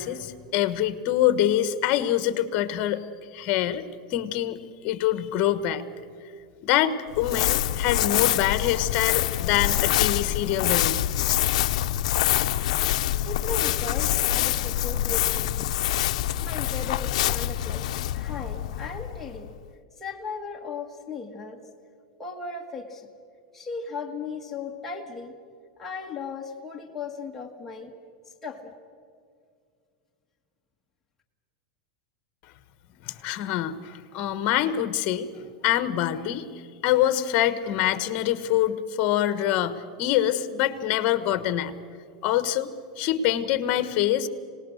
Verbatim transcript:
Every two days, I used to cut her hair thinking it would grow back. That woman had more bad hairstyle than a T V serial villain. It never does, and it's appropriate too. My brother would stand up like, Hi, I am Teddy, survivor of Snehals over affection. She hugged me so tightly, I lost forty percent of my stuffing. Haha. Uh, mine would say, I'm Barbie. I was fed imaginary food for uh, years but never got a nap. Also, she painted my face